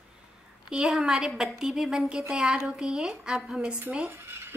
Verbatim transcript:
ये हमारे बत्ती भी बनके तैयार हो गई है। अब हम इसमें